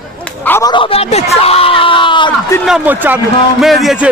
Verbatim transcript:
আবারও ব্যাটে চার, তিন নম্বর চার মেরে দিয়েছে